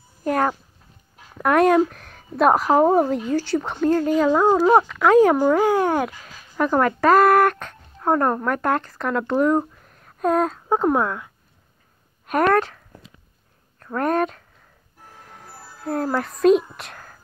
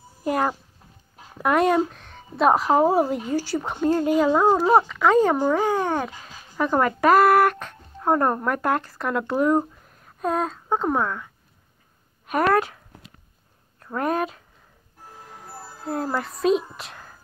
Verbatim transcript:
Yeah, I am the whole of the YouTube community alone. Look, I am red. Look at my back. Oh no, my back is kind of blue. Uh, look at my head. Red. And my feet.